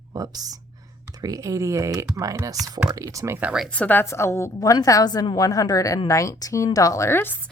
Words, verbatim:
whoops, three eighty-eight minus forty to make that right. So that's a one thousand one hundred nineteen dollars.